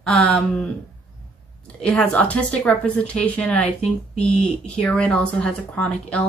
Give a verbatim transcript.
Um, it has autistic representation, and I think the heroine also has a chronic illness.